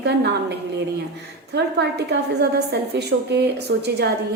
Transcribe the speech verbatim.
का नाम नहीं ले रही हैं। थर्ड पार्टी काफ़ी ज़्यादा सेल्फिश होके सोची जा रही है